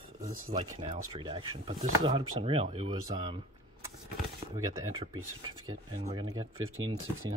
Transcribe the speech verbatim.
this is like Canal Street action, but this is one hundred percent real. It was, um, we got the entropy certificate, and we're gonna get fifteen, sixteen